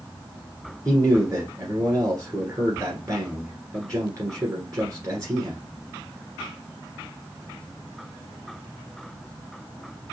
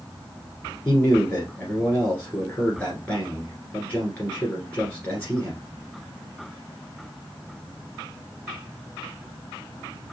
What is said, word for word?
He knew that everyone else who had heard that bang had jumped and shivered just as he had.